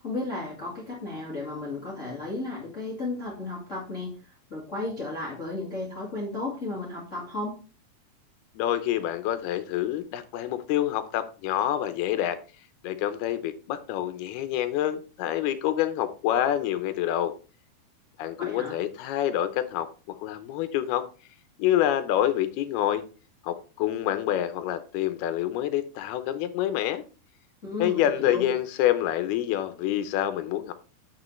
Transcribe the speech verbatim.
Không biết là có cái cách nào để mà mình có thể lấy lại được cái tinh thần học tập nè, rồi quay trở lại với những cái thói quen tốt khi mà mình học tập không? Đôi khi bạn có thể thử đặt lại mục tiêu học tập nhỏ và dễ đạt để cảm thấy việc bắt đầu nhẹ nhàng hơn thay vì cố gắng học quá nhiều ngay từ đầu. Bạn Vậy cũng có hả? thể thay đổi cách học hoặc là môi trường học, như là đổi vị trí ngồi, học cùng bạn bè hoặc là tìm tài liệu mới để tạo cảm giác mới mẻ. Hãy Ừm, mình dành thời hiểu. gian xem lại lý do vì sao mình muốn học.